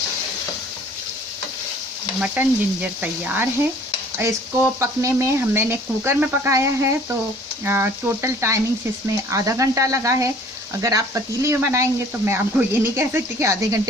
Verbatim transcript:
Mutton ginger तैयार है। इसको पकने में हम मैंने कुकर में पकाया है तो आ, टोटल टाइमिंग्स इसमें आधा घंटा लगा है। अगर आप पतीली में बनाएंगे तो मैं आपको ये नहीं कह सकती कि आधे घंटे